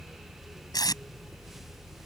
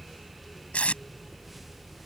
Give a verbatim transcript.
(no speech)